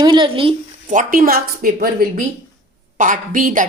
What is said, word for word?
Similarly, forty marks paper will be part B, that